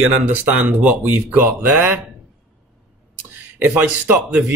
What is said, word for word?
and understand what we've got there. If I stop the view